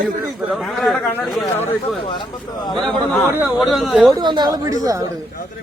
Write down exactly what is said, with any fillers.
ഓടി വന്ന് ഞങ്ങൾ പിടിച്ചതാ അവിടെ.